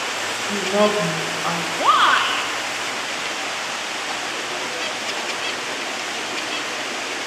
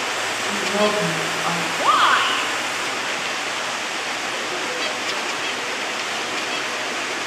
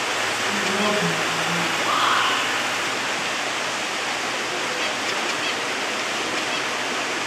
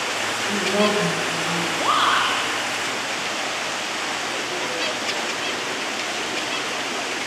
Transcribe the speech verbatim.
Why?